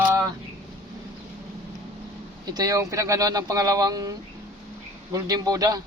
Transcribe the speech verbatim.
Uh, ito yung pinaganoan ng pangalawang Golden Buddha.